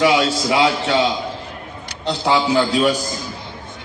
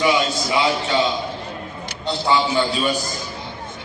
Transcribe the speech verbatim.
इस राज्य का स्थापना दिवस